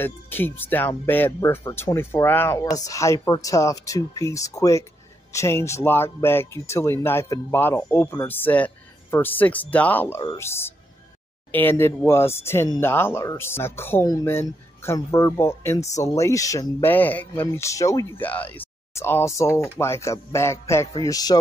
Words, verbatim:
It keeps down bad breath for twenty-four hours. Hyper tough two-piece quick change lockback utility knife and bottle opener set for six dollars. And it was ten dollars. A Coleman convertible insulation bag. Let me show you guys. It's also like a backpack for your show.